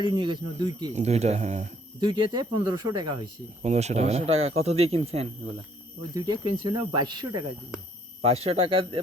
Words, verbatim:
নিয়ে গেছিল দুইটি দুইটা হ্যাঁ দুইটাতে পনেরোশো টাকা হয়েছে পনেরোশো টাকা টাকা কত দিয়ে কিনছেন এগুলা ওই দুইটা কিনছে না বাইশশো টাকা দিয়ে বাইশশো টাকা